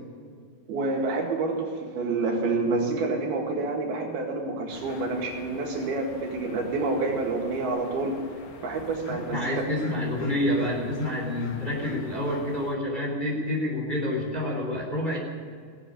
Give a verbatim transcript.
وبحب برضه في ال- في المزيكا القديمة وكده، يعني بحب أغاني أم كلثوم. أنا مش من الناس اللي هي بتيجي مقدمة وجايبة الأغنية على طول، بحب أسمع انت عايز المزيكا. تسمع الاغنيه بقى، تسمع التراك اللي في الاول كده وهو شغال تك تك وكده ويشتغل وبقى ربع